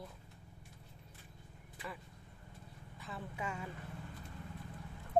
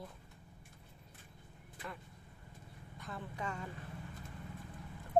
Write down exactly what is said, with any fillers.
ทำการ